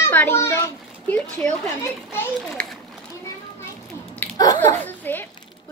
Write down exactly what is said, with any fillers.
Buddy, you too. Come. This is it.